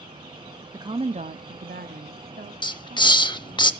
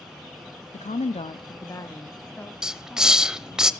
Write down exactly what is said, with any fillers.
The commandant of the battery felt